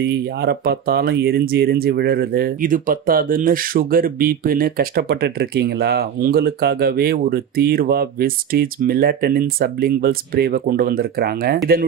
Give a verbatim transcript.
யாரை பார்த்தாலும் எரிஞ்சு எரிஞ்சு விழறது, இது பத்தாதுன்னு சுகர் பீப்புன்னு கஷ்டப்பட்டுட்டு இருக்கீங்களா? உங்களுக்காகவே ஒரு தீர்வா வெஸ்டீஜ் மெலட்டனின் சப்லிங்குவல் ஸ்ப்ரேவை கொண்டு வந்திருக்கிறாங்க. இதனுடைய